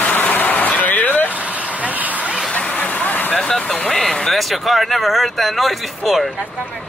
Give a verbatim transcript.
You don't hear that? That's not the wind. That's your car. I never heard that noise before. That's not my car.